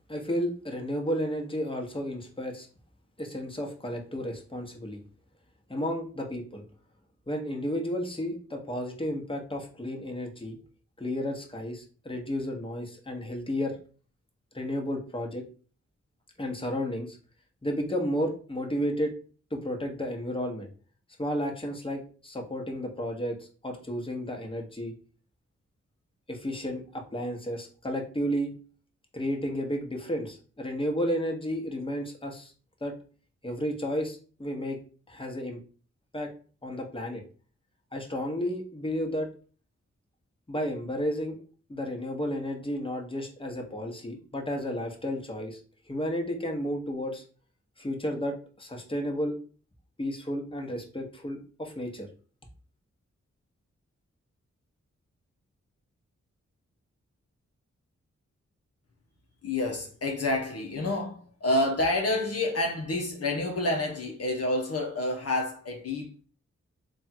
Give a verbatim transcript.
I feel renewable energy also inspires a sense of collective responsibility among the people. When individuals see the positive impact of clean energy, clearer skies, reduced noise, and healthier renewable project and surroundings, they become more motivated to protect the environment. Small actions like supporting the projects or choosing the energy efficient appliances collectively creating a big difference. Renewable energy reminds us that every choice we make has an impact on the planet. I strongly believe that by embracing the renewable energy not just as a policy but as a lifestyle choice, humanity can move towards future that sustainable, peaceful and respectful of nature. Yes, exactly. You know, uh, the energy and this renewable energy is also uh, has a deep